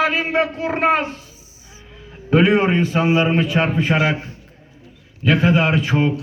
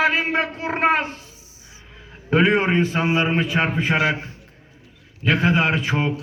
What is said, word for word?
Zalim ve kurnaz. Ölüyor insanlarımız çarpışarak. Ne kadar çok.